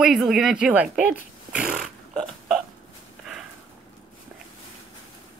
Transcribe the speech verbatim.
He's looking at you like, bitch.